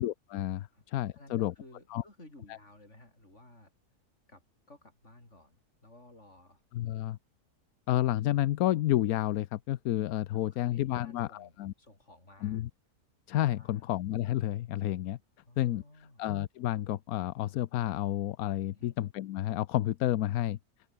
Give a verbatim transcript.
ดวกมา ใช่ สะดอันนั้นก็ควกมาือ เปิดห้อง ก็คืออใยชู่่ไหม? ยาวเลยไหมครับ? หรือว่ากลับ ก็กลับบ้านก่อน แล้วก็รอ เออ เอ่อ หลังจากนั้นก็อยู่ยาวเลยครับ ก็คือ เอ่อ โทรแจ้งที่บ้านว่า อ่า ส่ง ส่งของมา อืม ใช่ ขนของ มาได้เลย อะไรอย่างเงี้ย อ๋ซึ่ง เอ่อ อ ที่บ้านก็ อ่า เอาเสื้อผ้า เอาอะไรที่จำเป็นมาให้ เอาคอมพิวเตอร์มาให้